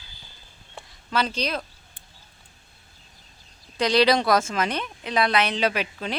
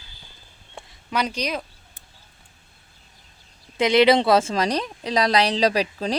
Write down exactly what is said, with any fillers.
మనకి తెలియడం కోసమని ఇలా లైన్లో పెట్టుకుని